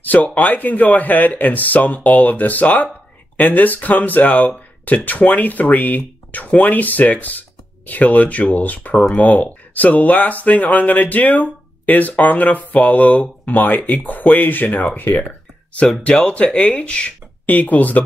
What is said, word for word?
So I can go ahead and sum all of this up, and this comes out to twenty-three twenty-six kilojoules per mole. So the last thing I'm going to do is I'm going to follow my equation out here. So delta H equals the